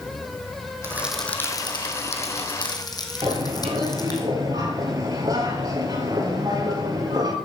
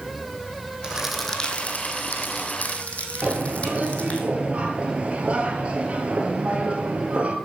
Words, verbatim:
(no speech)